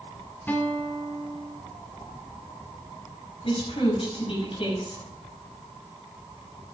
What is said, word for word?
This proved to be the case.